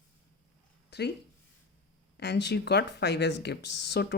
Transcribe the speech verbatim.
three, and she got five as gifts. So